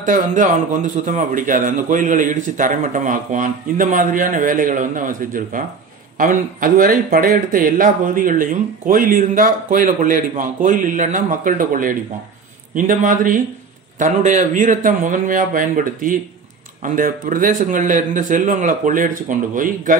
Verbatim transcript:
வந்து அவனுக்கு வந்து சுத்தமா பிடிக்காது. அந்த கோயில்களை இடிச்சு தரைமட்டமாக்குவான். இந்த மாதிரியான வேலைகளை வந்து அவன் செஞ்சிருக்கான். அவன் அதுவரை படையெடுத்த எல்லா பகுதிகளிலையும் கோயில் இருந்தா கோயிலை கொள்ளையடிப்பான், கோயில் இல்லைன்னா மக்கள்கிட்ட கொள்ளையடிப்பான். இந்த மாதிரி தன்னுடைய வீரத்தை முதன்மையா பயன்படுத்தி அந்த பிரதேசங்கள்ல இருந்த செல்வங்களை கொள்ளையடிச்சு கொண்டு போய்